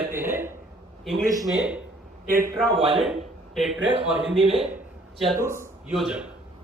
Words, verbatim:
कहते हैं, इंग्लिश में टेट्रावैलेंट टेट्रेड और हिंदी में चतुर्स योजक।